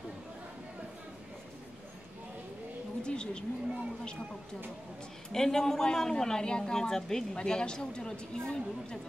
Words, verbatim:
Kuti izvo zvinomuwa wakasvika pakutaura kuti ende murume anogona kuongedza bhegi bhegi. But akasvika kutaura kuti iwe ndiri kutadza